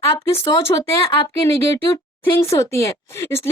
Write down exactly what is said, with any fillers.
आपकी सोच होते हैं, आपके नेगेटिव थिंग्स होती हैं। इसलिए